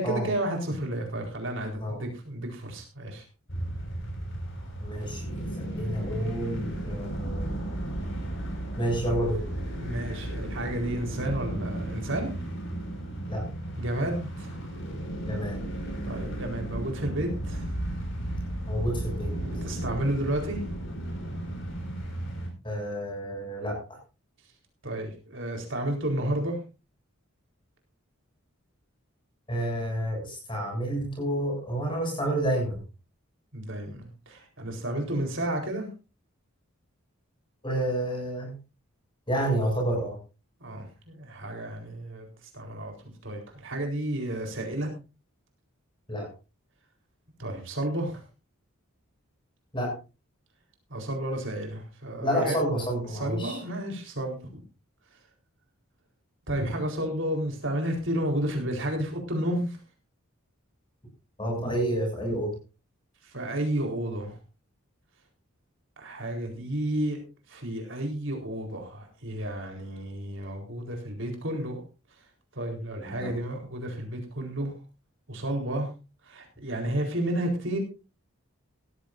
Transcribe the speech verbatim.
كده كده اه. واحد صفر ليا. طيب خلينا عادي، اه. اديك اديك فرصة. ماشي. ماشي، خليني اقول آه، ماشي يلا بينا. ماشي. الحاجة دي إنسان ولا إنسان؟ لا. جماد؟ جماد. طيب جماد موجود في البيت؟ موجود في البيت. بتستعمله دلوقتي؟ آه لا. طيب آه، استعملته النهاردة؟ آه استعملته، هو انا بستعمله دايما. دايما. أنا استعملته من ساعة كده؟ آه يعني يعتبر اه. اه. حاجة يعني تستعملها على طول. طيب الحاجة دي آه، سائلة؟ لا. طيب صلبة؟ لا لا صلبة ولا سائلة لا لا، فبعد. صلبة صلبة صلبة؟ معلش. ماشي صلبة. طيب حاجة صلبة وبنستعملها كتير وموجودة في البيت. الحاجة دي في أوضة النوم؟ اه، في اي في اي اوضه. في أي أوضة. حاجة دي في أي أوضة يعني موجودة في البيت كله. طيب لو الحاجة دي اه. موجودة في البيت كله وصلبة، يعني هي في منها كتير.